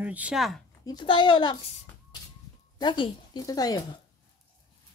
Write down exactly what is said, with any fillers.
Siya. Dito tayo, Lux. Lucky, dito tayo.